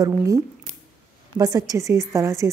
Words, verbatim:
करूँगी। बस अच्छे से इस तरह से